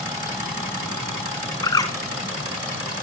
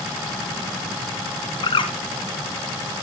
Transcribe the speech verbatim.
(no speech)